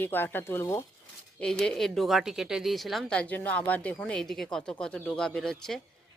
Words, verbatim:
কয়েকটা তুলবো। এই যে এর ডোগাটি কেটে দিয়েছিলাম, তার জন্য আবার দেখুন এইদিকে কত কত ডোগা বেরোচ্ছে।